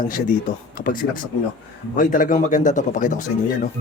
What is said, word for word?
lang siya dito kapag sinaksak nyo. Okay, talagang maganda to, papakita ko sa inyo yan, no?